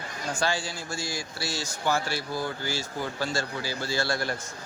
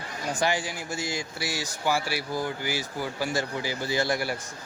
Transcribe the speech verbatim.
size એની બધી ત્રીસ પાંત્રીસ ફૂટ વીસ ફૂટ પંદર ફૂટ એ બધી અલગ અલગ